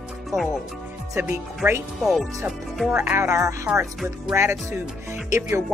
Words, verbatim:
to be grateful, to pour out our hearts with gratitude. If you're